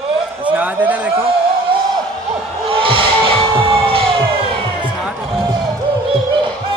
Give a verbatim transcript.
शाहद इधर देखो,